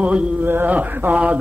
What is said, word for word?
啊。